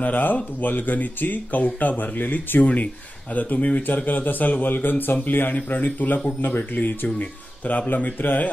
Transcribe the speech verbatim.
आहोत वल्गनीची कवटा भरलेली चिवणी. आता तुम्ही विचार करत असाल वल्गन संपली आणि प्रणित तुला कुठनं भेटली ही चिवणी. तर आपला मित्र आहे